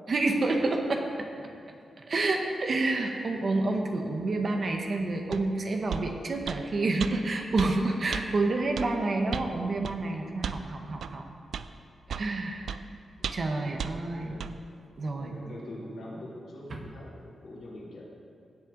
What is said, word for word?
Ông uống ông thử uống bia ba ngày xem rồi ông sẽ vào viện trước cả khi uống uống được hết ba ngày đó. Uống bia ba ngày là thôi học học học học. Trời ơi. Rồi. Người thường cũng nắm được một số phương pháp của do nghiện chậm.